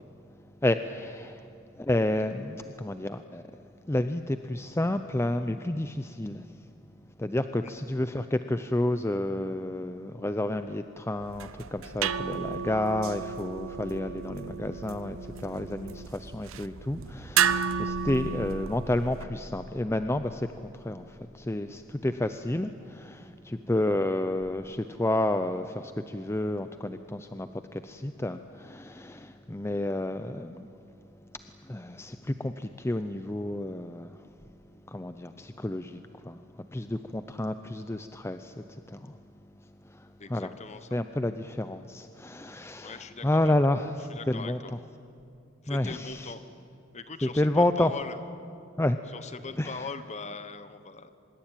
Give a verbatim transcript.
Et, et, comment dire, la vie était plus simple, hein, mais plus difficile. C'est-à-dire que si tu veux faire quelque chose, euh, réserver un billet de train, un truc comme ça, il faut aller à la gare, il faut, fallait aller dans les magasins, et cetera, les administrations et tout et tout. Et c'était euh, mentalement plus simple. Et maintenant, bah, c'est le contraire en fait. C'est, c'est, tout est facile. Tu peux, euh, chez toi, euh, faire ce que tu veux en te connectant sur n'importe quel site. Mais euh, euh, c'est plus compliqué au niveau... Euh, comment dire, psychologique, quoi. Plus de contraintes, plus de stress, et cetera. Voilà, c'est un peu la différence. Ouais, je suis d'accord. Ah là là, c'était le bon temps. C'était ouais. le bon temps. Écoute, c'était le bon temps. Paroles, ouais. Sur ces bonnes paroles, bah,